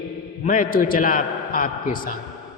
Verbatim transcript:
मैं तो चला आपके साथ।